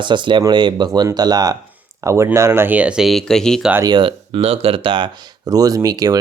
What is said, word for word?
असल्यामुळे भगवंताला आवडणार नाही असे एकही कार्य न करता रोज मी केवळ